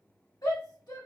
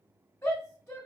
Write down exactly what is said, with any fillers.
Mister